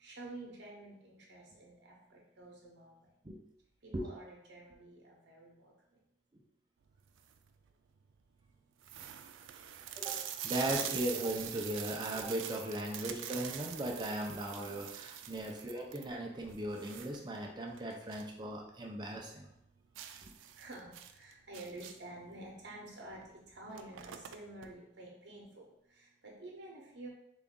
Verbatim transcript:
Showing genuine interest and effort goes a long way. People are generally uh, very welcoming. That is home to the a bit of language learner, but I am now uh, near fluent in anything beyond English. My attempt at French was embarrassing. I understand. My attempts at Italian are similarly pa- painful. But even a few